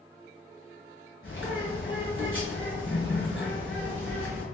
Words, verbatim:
(no speech)